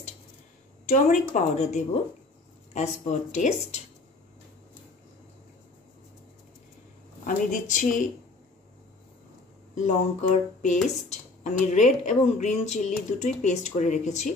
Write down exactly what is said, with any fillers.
Turmeric powder দেব as per test. আমি দিচ্ছি লঙ্কার পেস্ট, আমি রেড এবং গ্রিন চিলি দুটোই পেস্ট করে রেখেছি।